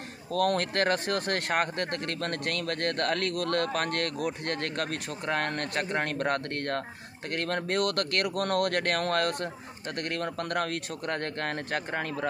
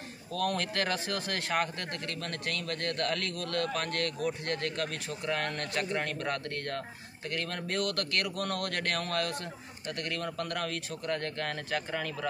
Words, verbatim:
वो हिते रसियोसि शाख ते तकरीबन चईं बजे तो अली गुल पंहिंजे गोठ जा जेका भी छोकरा आहिनि चक्राणी बिरादरी जा तकरीबन ॿियो त केरु कोन हो जॾहिं आउं आयुसि त तकरीबन पंद्रहं वीह छोकरा जेका आहिनि चक्राणी